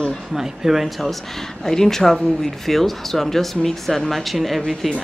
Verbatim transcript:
my parents' house. I didn't travel with veil, so I'm just mix and matching everything.